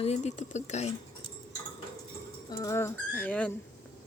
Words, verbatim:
Ayan dito pagkain. Ah, ayan.